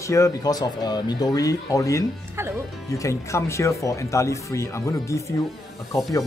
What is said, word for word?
Here, because of uh, Midori All-in, hello. You can come here for entirely free. I'm going to give you a copy of